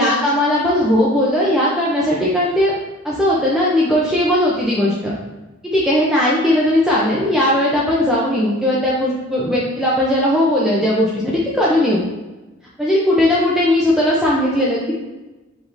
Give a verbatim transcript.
या कामाला पण हो बोललं या करण्यासाठी, कारण ते असं होतं ना, निगोशिएबल होती ती गोष्ट, की ठीक आहे हे नाही केलं तरी चालेल, या वेळेत आपण जाऊन येऊ किंवा त्या व्यक्तीला आपण ज्याला हो बोलूया ज्या गोष्टीसाठी ती करून येऊ. म्हणजे कुठे ना कुठे मी स्वतःला सांगितलेलं की